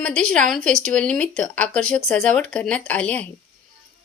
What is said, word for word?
मध्ये श्रावण फेस्टिवल निमित्त आकर्षक सजावट करण्यात आली आहे।